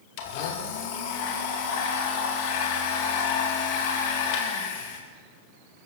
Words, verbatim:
(no speech)